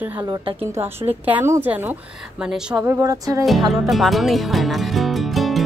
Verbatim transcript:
হালুয়াটা কিন্তু আসলে কেন যেন মানে শবে বরাত ছাড়া এই হালুয়াটা বানানোই হয় না।